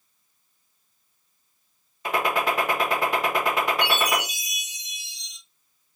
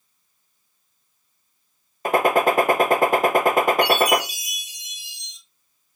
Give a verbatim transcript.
(no speech)